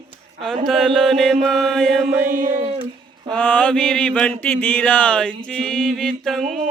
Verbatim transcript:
అంతలోనే మాయమయ్యే ఆవిరి వంటిదిరా జీవితం.